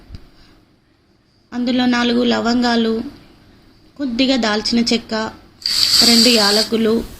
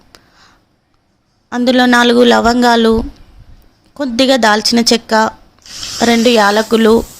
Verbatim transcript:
అందులో నాలుగు లవంగాలు, కొద్దిగా దాల్చిన చెక్క, రెండు యాలకులు,